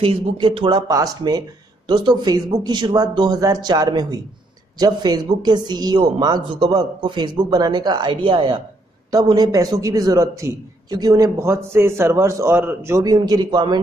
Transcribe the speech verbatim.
Facebook के थोड़ा past में। दोस्तों फेसबुक की शुरुआत दो हज़ार चार में हुई। जब फेसबुक के सीईओ मार्क जुकरबर्ग को फेसबुक बनाने का आइडिया आया तब उन्हें पैसों की भी जरूरत थी, क्योंकि उन्हें बहुत से सर्वर्स और जो भी उनकी रिक्वायरमेंट